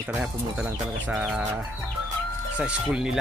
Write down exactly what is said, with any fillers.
Talaga pumunta lang talaga sa sa school nila.